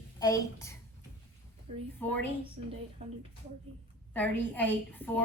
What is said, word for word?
eight forty. Thirty-eight forty.